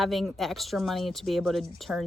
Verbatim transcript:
having extra money to be able to turn